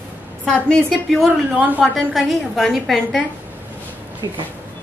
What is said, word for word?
साथ में इसके प्योर लॉन कॉटन का ही अफगानी पैंट है। ठीक है।